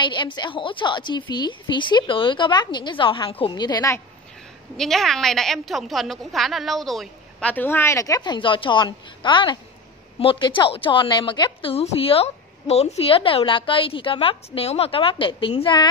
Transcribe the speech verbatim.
Thì em sẽ hỗ trợ chi phí phí ship đối với các bác những cái giò hàng khủng như thế này. Những cái hàng này là em trồng thuần nó cũng khá là lâu rồi. Và thứ hai là ghép thành giò tròn. Các bác này, một cái chậu tròn này mà ghép tứ phía, bốn phía đều là cây thì các bác, nếu mà các bác để tính ra